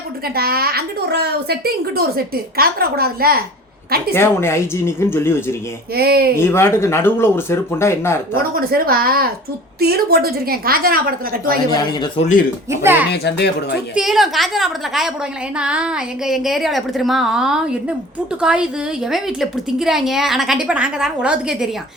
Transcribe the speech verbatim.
போட்டுருக்கேன்டா, அங்கிட்டு ஒரு செட்டு இங்கிட்டு ஒரு செட்டு கலந்துட கூடாதுல்ல. ஏன் உன்னை ஹைஜீனிக்குன்னு சொல்லி வச்சிருக்கேன்? நீ பாட்டுக்கு நடுவுல ஒரு செருப்புண்டா என்ன அர்த்தம்? உனக்கு ஒரு செருப்பா சுத்திலும் போட்டு வச்சிருக்கேன். காஞ்சனா படத்துல கட்டுவாங்க சொல்லிடு, இல்ல சந்தேகப்படுவாங்க. சுத்திலும் காஞ்சனா படத்துல காய போடுவாங்களா? ஏன்னா எங்க எங்க ஏரியாவில் எப்படி தெரியுமா, என்ன பூட்டு காயுது, எவன் வீட்டுல இப்படி திங்கிறாங்க. ஆனா கண்டிப்பா நாங்க தானே உலகத்துக்கே தெரியும்.